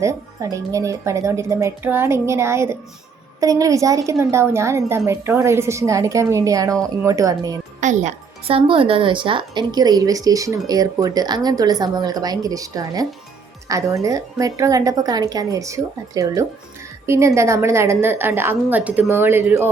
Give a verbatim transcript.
ഇത് കണ്ട് ഇങ്ങനെ പണിതുകൊണ്ടിരുന്ന മെട്രോ ആണ് ഇങ്ങനെ ആയത്. അപ്പോൾ നിങ്ങൾ വിചാരിക്കുന്നുണ്ടാവും ഞാൻ എന്താ മെട്രോ റെയിൽവേ സ്റ്റേഷൻ കാണിക്കാൻ വേണ്ടിയാണോ ഇങ്ങോട്ട് വന്നേന്ന്. അല്ല, സംഭവം എന്താണെന്ന് വെച്ചാൽ എനിക്ക് റെയിൽവേ സ്റ്റേഷനും എയർപോർട്ട് അങ്ങനത്തെ ഉള്ള സംഭവങ്ങളൊക്കെ ഭയങ്കര ഇഷ്ടമാണ്. അതുകൊണ്ട് മെട്രോ കണ്ടപ്പോൾ കാണിക്കാമെന്ന് വിചാരിച്ചു, അത്രയേ ഉള്ളൂ. പിന്നെന്താ, നമ്മൾ നടന്ന് അങ്ങറ്റത്ത് മേളിലൊരു